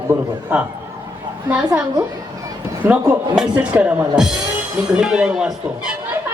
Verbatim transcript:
बरोबर. हा नाव सांगू नको, मेसेज करा मला, मी घरी गेल्यावर वाचतो.